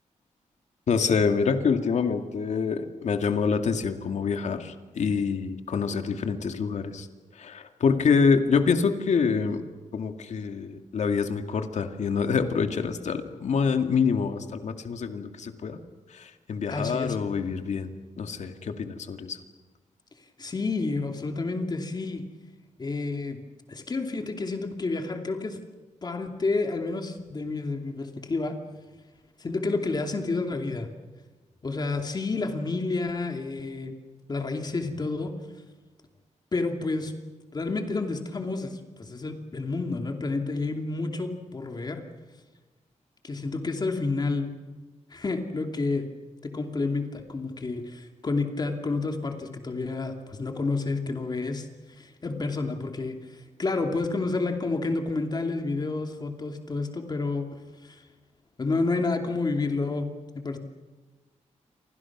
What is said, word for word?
No sé, mira que últimamente me ha llamado la atención cómo viajar y conocer diferentes lugares. Porque yo pienso que como que la vida es muy corta y uno debe aprovechar hasta el ma- mínimo, hasta el máximo segundo que se pueda en Así viajar es. o vivir bien. No sé, ¿qué opinas sobre eso? Sí, absolutamente sí. Eh, es que fíjate que siento que viajar creo que es parte, al menos de mi, de mi perspectiva, siento que es lo que le da sentido a la vida. O sea, sí, la familia, eh, las raíces y todo, pero pues realmente donde estamos es, pues es el, el mundo, ¿no? El planeta y hay mucho por ver que siento que es al final lo que te complementa, como que conectar con otras partes que todavía pues, no conoces, que no ves en persona, porque claro, puedes conocerla como que en documentales, videos, fotos y todo esto, pero pues, no, no hay nada como vivirlo en persona.